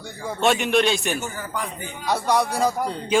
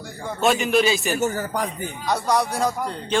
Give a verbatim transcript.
কয়দিন ধরে আইছেন? পাঁচ দিন। আজ পাঁচ দিন হচ্ছে।